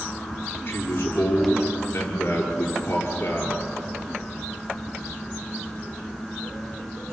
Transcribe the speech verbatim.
She was old and badly puffed out.